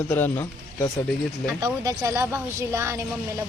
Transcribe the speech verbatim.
मित्रांनो त्यासाठी घेतलंय. आता उद्याच्याला भाऊजीला आणि मम्मीला